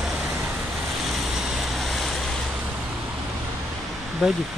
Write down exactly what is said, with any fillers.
Дай дико.